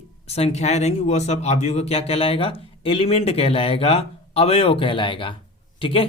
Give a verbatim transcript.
संख्याएं रहेंगी वह सब अवयव का क्या कहलाएगा, एलिमेंट कहलाएगा, अवयव कहलाएगा। ठीक है,